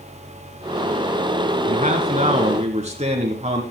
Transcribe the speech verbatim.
In half an hour we were standing upon